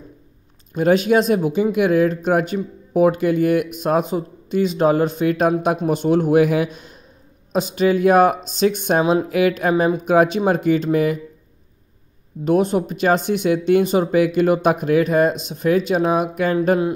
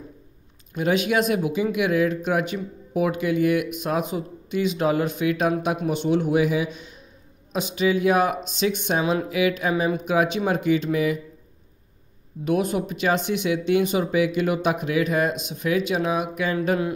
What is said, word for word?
Russia से booking के rate Karachi port के लिए सात सौ तीस डॉलर फी टन तक मसूल हुए हैं। Australia six seven eight M M Karachi market में दो सौ पचासी से तीन सौ रुपये किलो तक रेट है। सफ़ेद चना कैंडन